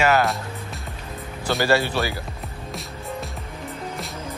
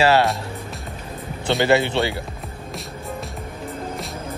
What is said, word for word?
呀，准备再去做一个。